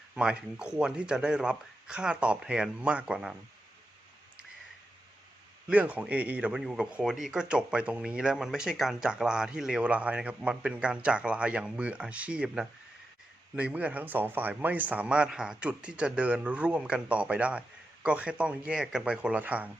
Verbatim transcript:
หมายถึงควรที่จะได้รับค่าตอบแทนมากกว่านั้นเรื่องของ เอ อี ดับเบิลยู กับโคดี้ก็จบไปตรงนี้แล้วมันไม่ใช่การจากลาที่เลวร้ายนะครับมันเป็นการจากลาอย่างมืออาชีพนะในเมื่อทั้งสองฝ่ายไม่สามารถหาจุดที่จะเดินร่วมกันต่อไปได้ก็แค่ต้องแยกกันไปคนละทาง